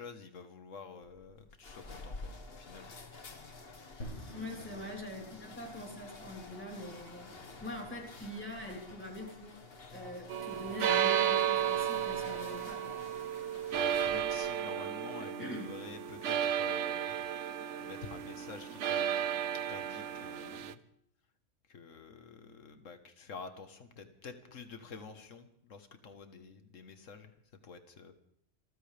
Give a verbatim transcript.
il va vouloir euh, que tu sois content au final. Oui, c'est vrai, j'avais déjà pas pensé à ce point-là, mais ouais, en fait, l'I A, elle est programmée pour euh, te donner la meilleure information que ça. Même si normalement, elle devrait peut-être euh, mettre un message qui, qui t'indique que, que, bah, que faire attention, peut-être peut-être plus de prévention lorsque tu envoies des, des messages, ça pourrait être. Euh,